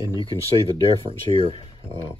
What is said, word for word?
And you can see the difference here. Uh,